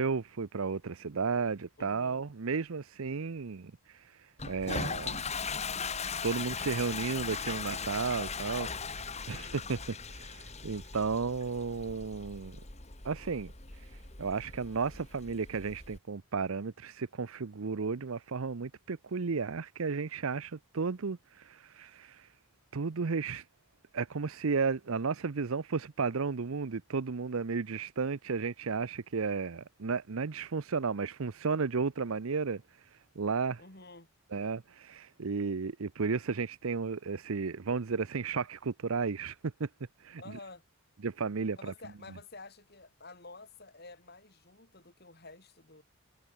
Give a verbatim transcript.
Eu fui para outra cidade e tal. Mesmo assim, é, todo mundo se reunindo aqui no Natal e tal. Então, assim, eu acho que a nossa família que a gente tem como parâmetro se configurou de uma forma muito peculiar que a gente acha todo... Tudo res- é como se a, a nossa visão fosse o padrão do mundo e todo mundo é meio distante, a gente acha que é, não é, não é disfuncional, mas funciona de outra maneira lá, Uhum. né? E, e por isso a gente tem o- esse, vamos dizer assim, choques culturais de, Aham. de família Mas para você, mas família. você acha que a nossa é mais junta do que o resto do.